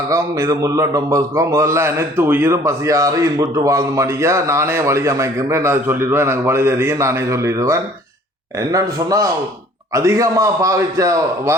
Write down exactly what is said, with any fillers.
இது முல்லை டொம்பஸ்கோ. முதல்ல அனைத்து உயிரும் பசியாறு இன்புற்று வாழ்ந்து மடிய நானே வழி அமைக்கின்றேன், அதை சொல்லிடுவேன். எனக்கு வழி தெரியும், நானே சொல்லிடுவேன். என்னன்னு சொன்னால் அதிகமாக பாவித்த